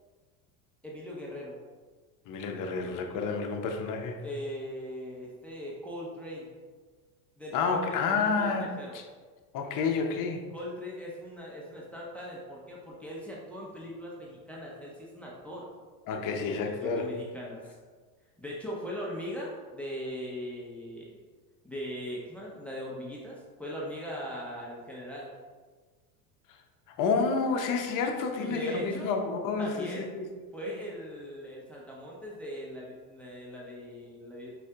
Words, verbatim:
Emilio Guerrero. Emilio Guerrero, recuérdame algún personaje. Eh, este Coltrane. Ah, ok. Ah, ok, ok. Coltrane es una, es una Star Talent. ¿Por qué? Porque él se actuó en películas mexicanas. Él sí es un actor. Ok, sí, es actor. Mexicanas. De hecho, fue la hormiga de. de. la de hormiguitas. Fue la hormiga en general. Oh, sí es cierto, tiene la misma voz. Así es. Fue el, el saltamontes de la, de la de. La de